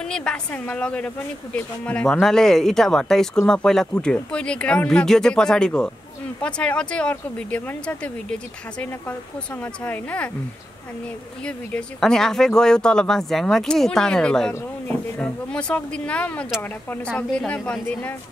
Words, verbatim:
पनि बासाङमा लगेर पनि कुटेको मलाई भन्नाले इटा भट्टा स्कुलमा पहिला कुट्यो पहिले ग्राउन्डमा भिडियो चाहिँ पछाडीको पछाडी अझै अर्को भिडियो पनि छ त्यो भिडियो चाहिँ थाहा छैन कोसँग छ हैन अनि यो भिडियो चाहिँ अनि आफै गयो तल बास झ्याङमा कि तानेर लाग्यो म सक्दिन म झगडा पर्न सक्दिन भन्दिन